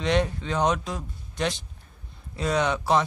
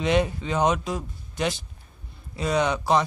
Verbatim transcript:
way we have to just uh,